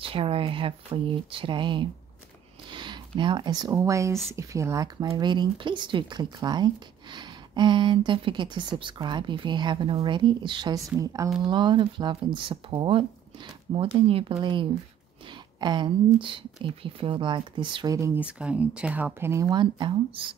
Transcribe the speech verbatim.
tarot have for you today. Now, as always, if you like my reading, please do click like. And don't forget to subscribe if you haven't already. It shows me a lot of love and support, more than you believe. And if you feel like this reading is going to help anyone else,